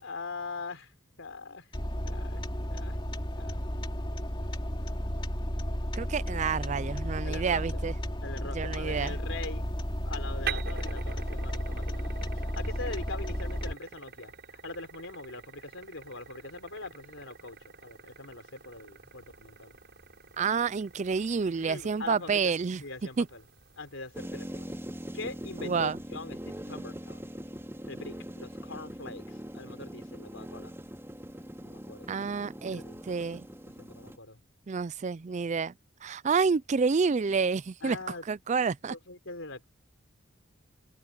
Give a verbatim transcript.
Uh, Creo que... Nada, rayos, no, ni idea, ¿viste? Yo no idea. El rey al lado de la ¿A qué se dedicaba inicialmente la empresa Nokia? A la telefonía móvil, a la fabricación de videojuegos, a la fabricación de papel y a la procesación de caucho. A ver, es que me lo sé por el, por el documental. Ah, increíble, hacían papel. Sí, hacían papel. Antes de hacer teléfonos. ¿Qué inventó wow. John Stephen Hammerstone? El brick, los cornflakes. El motor diésel, no me acuerdo. Ah, este... No sé, ni idea. ¡Ah, increíble! Ah, la Coca-Cola.